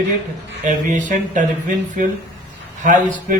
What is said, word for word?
Aviation turbine fuel high speed